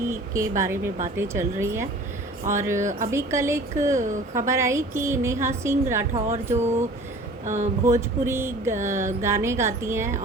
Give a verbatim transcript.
के बारे में बातें चल रही है। और अभी कल एक खबर आई कि नेहा सिंह राठौर जो भोजपुरी गाने गाती हैं